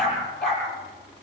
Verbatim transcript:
(no speech)